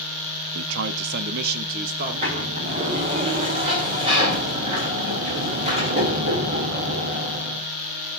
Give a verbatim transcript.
We tried to send a mission to stop you.